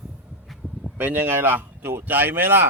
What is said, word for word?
เป็นยังไงล่ะจุใจไหมล่ะ